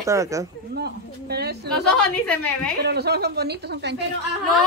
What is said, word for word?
está acá. No, pero eso... Los ojos ni se me ven. Pero los ojos son bonitos, son canchitos. No.